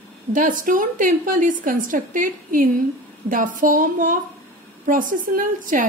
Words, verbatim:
The stone temple is constructed in the form of processional chariot.